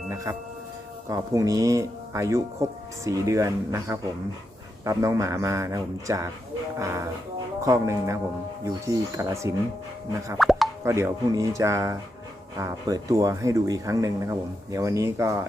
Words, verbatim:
นะครับก็พรุ่งนี้อายุครบสี่เดือนนะครับผมรับน้องหมามานะผมจากคอกหนึ่งนะผมอยู่ที่กาฬสินธุ์นะครับก็เดี๋ยวพรุ่งนี้จะเปิดตัวให้ดูอีกครั้งหนึ่งนะครับผมเดี๋ยววันนี้ก็